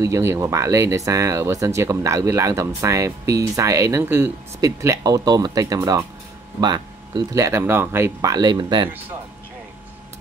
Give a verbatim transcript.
dương hiện và bạn lên để xa ở bờ sân chia cầm đảo với lang tầm xe pi dài ấy nó cứ speed lẹ auto một tay tầm đòn bà cứ lẹ tầm đòn hay bạn lên mình tên